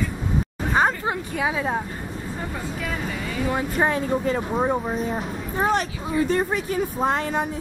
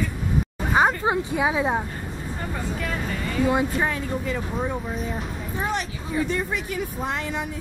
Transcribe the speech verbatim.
I'm from Canada. I'm from Canada. Eh? You want trying to go get a bird over there? They're like, they're freaking flying on this.